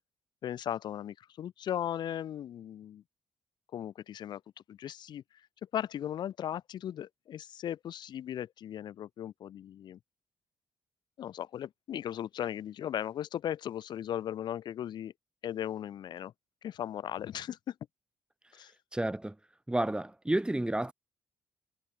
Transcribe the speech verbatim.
Pensato a una micro soluzione, mhmm, comunque ti sembra tutto più gesti cioè parti con un'altra attitude e se è possibile ti viene proprio un po' di non lo so, quelle micro soluzioni che dici: "Vabbè, ma questo pezzo posso risolvermelo anche così ed è uno in meno", che fa morale. Certo. Guarda, io ti ringraz